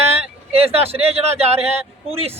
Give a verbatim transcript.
ਇਸ ਦਾ ਸ਼੍ਰੇਅ ਜਿਹੜਾ ਜਾ ਰਿਹਾ ਹੈ ਪੂਰੀ